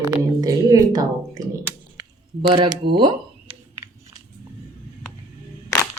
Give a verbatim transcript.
ಇದೆ ಅಂತೇಳಿ ಹೇಳ್ತಾ ಹೋಗ್ತೀನಿ. ಬರಗು,